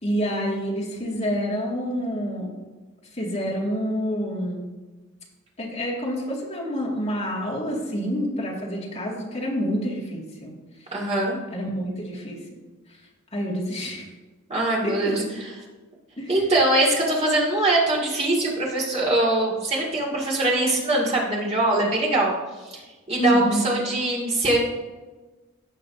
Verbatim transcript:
E aí eles fizeram, fizeram, um- é, é como se fosse né, uma, uma aula assim para fazer de casa, que era muito difícil. Aham. Era muito difícil. Aí eu desisti. Ai, meu Deus. Então, é isso que eu tô fazendo. Não é tão difícil, o professor. eu- Sempre tem um professor ali ensinando, sabe, da videoaula, é bem legal. E dá a opção Uhum. de ser